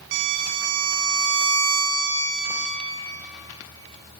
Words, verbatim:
(no speech)